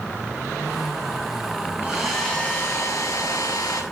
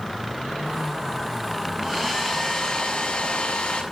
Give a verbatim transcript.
(no speech)